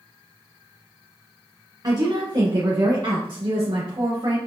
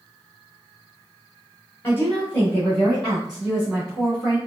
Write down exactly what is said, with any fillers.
I do not think they were very apt to do as my poor friend